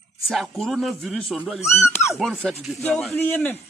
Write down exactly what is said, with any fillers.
C'est à coronavirus, on doit lui dire bonne fête de travail. J'ai oublié même.